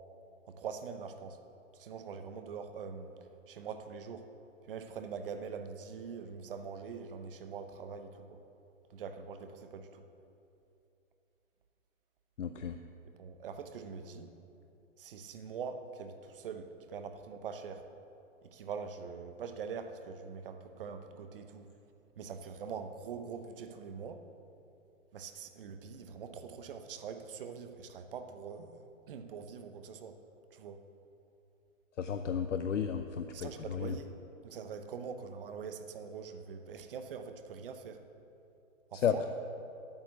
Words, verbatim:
En trois semaines, là, je pense. Parce que sinon, je mangeais vraiment dehors, euh, chez moi tous les jours. Puis même, je prenais ma gamelle à midi, je me faisais à manger et je l'emmenais chez moi au travail et tout. Pour dire à quel point je dépensais pas du tout. Ok. Et, bon. Et en fait, ce que je me dis, c'est si moi, qui habite tout seul, qui paye un appartement pas cher, et qui, voilà, je, pas je galère parce que je mets un peu, quand même un peu de côté et tout, mais ça me fait vraiment un gros, gros budget tous les mois, bah le pays est vraiment trop, trop cher. En fait, je travaille pour survivre et je travaille pas pour, euh, pour vivre ou quoi que ce soit, tu vois. Sachant que tu n'as même pas de loyer, hein. Enfin, tu payes pas de loyer. loyer. Donc ça va être comment quand je vais avoir un loyer à sept cents euros, je vais rien faire, en fait, tu peux rien faire. C'est après.